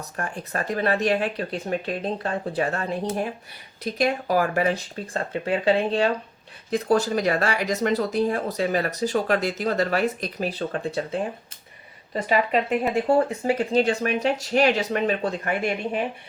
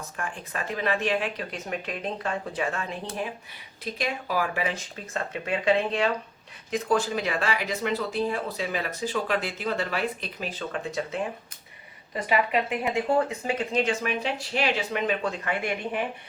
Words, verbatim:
उसका एक साथ ही बना दिया है क्योंकि इसमें ट्रेडिंग का कुछ ज़्यादा नहीं है, ठीक है। और बैलेंस शीट भी साथ प्रिपेयर करेंगे। अब जिस क्वेश्चन में ज़्यादा एडजस्टमेंट्स होती हैं उसे मैं अलग से शो कर देती हूँ, अदरवाइज एक में ही शो करते चलते हैं। तो स्टार्ट करते हैं। देखो इसमें कितनी एडजस्टमेंट्स हैं, छः एडजस्टमेंट मेरे को दिखाई दे रही हैं।